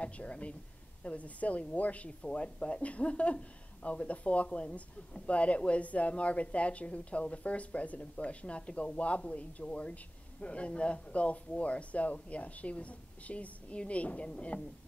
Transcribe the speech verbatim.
I mean, it was a silly war she fought, but over the Falklands. But it was uh, Margaret Thatcher who told the first President Bush not to go wobbly, George, in the Gulf War. So yeah, she was she's unique in, in